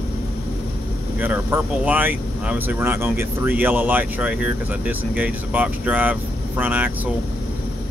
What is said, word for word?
We got our purple light. Obviously we're not going to get three yellow lights right here because I disengaged the box drive front axle.